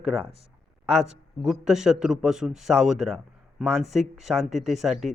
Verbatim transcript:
Grass आज गुप्त शत्रूपासून सावध राहा. मानसिक शांततेसाठी